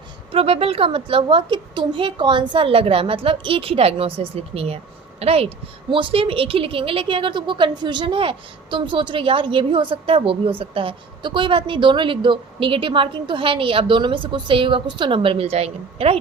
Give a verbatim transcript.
Probable का मतलब हुआ कि तुम्हें कौन सा लग रहा है, मतलब एक ही डायग्नोसिस लिखनी है, राइट। मोस्टली हम एक ही लिखेंगे, लेकिन अगर तुमको कन्फ्यूजन है, तुम सोच रहे हो यार ये भी हो सकता है वो भी हो सकता है, तो कोई बात नहीं, दोनों लिख दो। निगेटिव मार्किंग तो है नहीं, अब दोनों में से कुछ सही होगा, कुछ तो नंबर मिल जाएंगे, राइट।